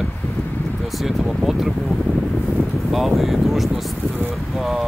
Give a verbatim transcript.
osjetilo potrebu, ali i dužnost da